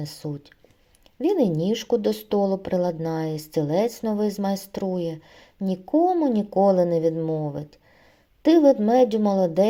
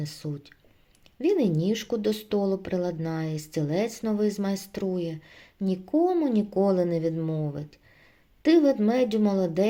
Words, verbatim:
несуть. Він і ніжку до столу приладнає, стілець новий змайструє, нікому ніколи не відмовить. Ти, ведмедю, молодець,